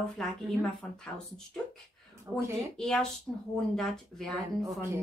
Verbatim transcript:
Auflage mhm. immer von tausend Stück. Okay. Und die ersten hundert werden okay. von